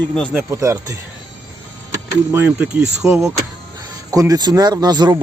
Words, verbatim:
Вікна не потертий. Тут маємо такий сховок. Кондиціонер в нас робить.